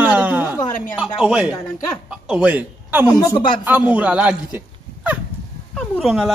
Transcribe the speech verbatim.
Amour à la guité. Amour à la